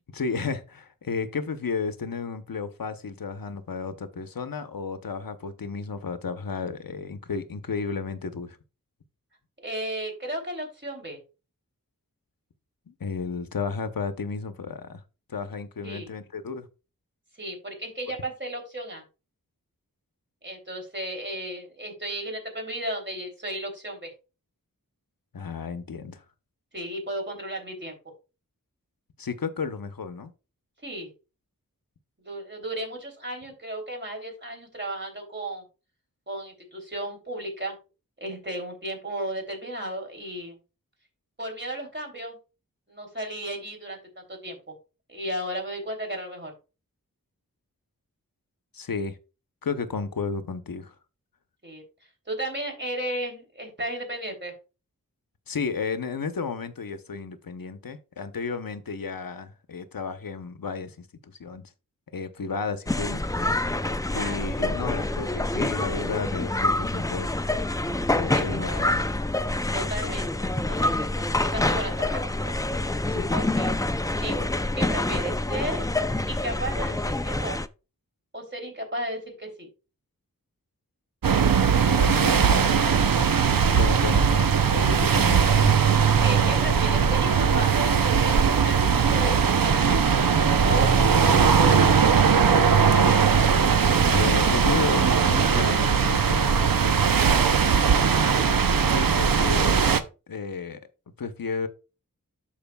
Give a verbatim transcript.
Sí, eh, ¿qué prefieres? ¿Tener un empleo fácil trabajando para otra persona o trabajar por ti mismo para trabajar eh, incre- increíblemente duro? Eh, creo que la opción B. El trabajar para ti mismo para trabajar Sí, increíblemente duro. sí, porque es que ya pasé la opción A. Entonces, eh, estoy en una etapa de mi vida donde soy la opción B. Ah, entiendo. Sí, y puedo controlar mi tiempo. Sí, creo que es lo mejor, ¿no? Sí, du- duré muchos años, creo que más de diez años trabajando con, con institución pública, este, un tiempo determinado, y por miedo a los cambios, no salí de allí durante tanto tiempo. Y ahora me doy cuenta que era lo mejor. Sí, creo que concuerdo contigo. Sí. Tú también eres, estás independiente. Sí, en, en este momento ya estoy independiente. Anteriormente ya eh, trabajé en varias instituciones eh, privadas y públicas. Y no, sí, realmente es mejor. Totalmente. Estoy de acuerdo contigo. Dime, ¿qué prefieres? ¿Ser incapaz de decir que no o ser incapaz de decir que sí? Eh, ¿qué prefieres? ¿Ser incapaz de decir que no o de decir que sí? Eh, prefiero decir que no. Eh, prefiero